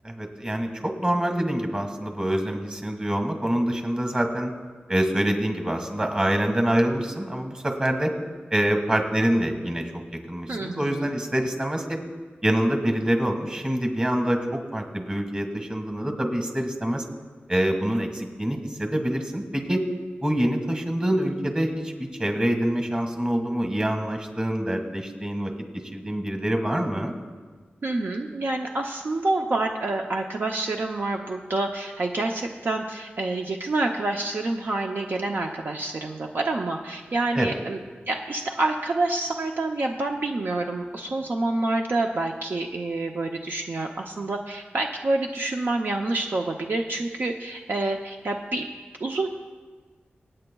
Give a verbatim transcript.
Evet, yani, çok normal dediğin gibi aslında bu özlem hissini duyuyor olmak. Onun dışında zaten, eee, söylediğin gibi aslında ailenden ayrılmışsın ama bu sefer de, eee, partnerinle yine çok Hı yakınmışsınız. O yüzden hı. ister istemez hep yanında birileri olmuş. Şimdi bir anda çok farklı bir ülkeye taşındığında da tabii ister istemez, eee, bunun eksikliğini hissedebilirsin. Peki, bu yeni taşındığın ülkede hiçbir çevre edinme şansın oldu mu? İyi anlaştığın, dertleştiğin, vakit geçirdiğin birileri var mı? Hı hı. Yani, aslında var, eee, arkadaşlarım var burada. Ha, gerçekten, eee, yakın arkadaşlarım hâline gelen arkadaşlarım da var ama, yani, Evet. emm, ya, işte, arkadaşlardan ya, ben bilmiyorum. Son zamanlarda belki, eee, böyle düşünüyorum. Aslında belki böyle düşünmem yanlış da olabilir. Çünkü, eee, ya, bir uzun